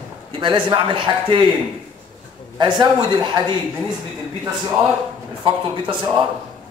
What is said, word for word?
يبقى لازم اعمل حاجتين، ازود الحديد بنسبه البيتا سي ار، الفاكتور بيتا سي ار،